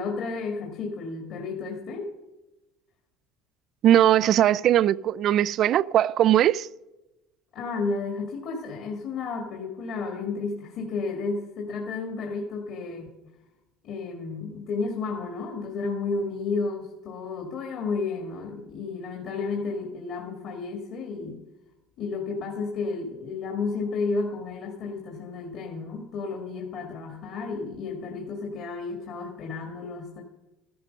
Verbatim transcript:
La otra de Hachiko, el perrito este. No, esa sabes que no me, cu- no me suena. ¿Cuál- ¿Cómo es? Ah, la de Hachiko es, es una película bien triste, así que de- se trata de un perrito que em, tenía su amo, ¿no? Entonces eran muy unidos, todo, todo iba muy bien, ¿no? Y lamentablemente el, el amo fallece y, y lo que pasa es que el, el amo siempre iba con él hasta la estación del tren, ¿no? Todos los días para trabajar y, y el perrito se quedaba ahí echado esperándolo hasta